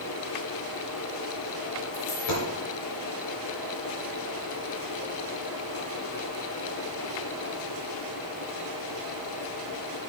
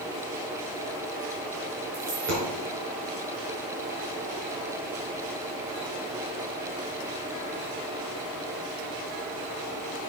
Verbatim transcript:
(no speech)